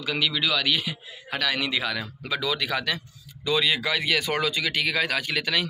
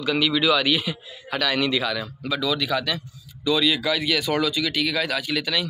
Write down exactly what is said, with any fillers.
गंदी वीडियो आ रही है, हटाए नहीं दिखा रहे हैं, बट डोर दिखाते हैं। डोर ये गाइस ये सोल्ड हो चुकी है। ठीक है गाइस, आज के लिए इतना ही।